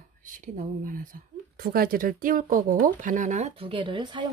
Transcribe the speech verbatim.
실이 너무 많아서 두 가지를 띄울 거고 바나나 두 개를 사용